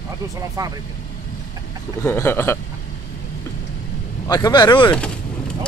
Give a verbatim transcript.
Vado sulla fabbrica. Ah, com'era lui?